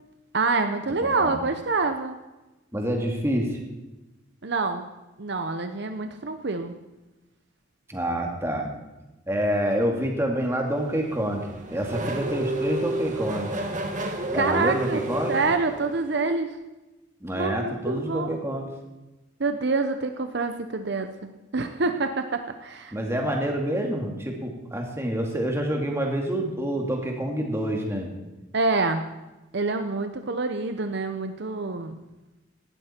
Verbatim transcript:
Ah, é muito legal, eu gostava. Mas é difícil? Não, não, Aladdin é muito tranquilo. Ah, tá. É, eu vi também lá Donkey Kong. Essa fita tem os três Donkey Kong. É maneiro Donkey Caraca, Kong? sério, todos eles. É, tem Muito todos os Donkey bom. Kongs. Meu Deus, eu tenho que comprar uma fita dessa. Mas é maneiro mesmo? Tipo, assim, eu, sei- eu já joguei uma vez o, o Donkey Kong dois, né? É, ele é muito colorido, né? Muito.